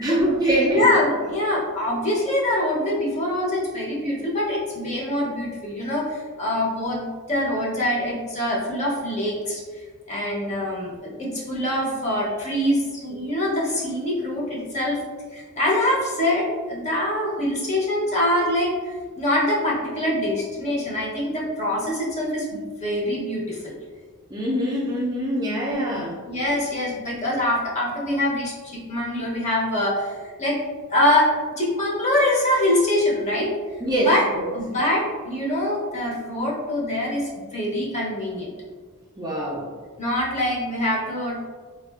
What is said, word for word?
Okay. Yeah, yeah. Obviously, the road way before also it's very beautiful, but it's way more beautiful. You know, uh, both the roadside, it's uh, full of lakes, and um, it's full of uh, trees. You know, the scenic route itself. As I have said, the hill stations are like not the particular destination. I think the process itself is very beautiful. Mm-hmm, mm-hmm. Yeah, yeah. Yes, yes, because after after we have reached Chikmagalur, we have uh, like uh Chikmagalur is a hill station, right? Yes, But yes. but you know the road to there is very convenient. Wow. Not like we have to